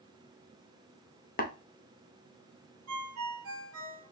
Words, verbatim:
(no speech)